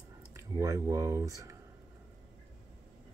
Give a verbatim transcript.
white walls.